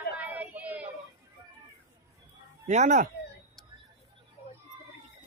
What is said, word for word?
यहाँ ना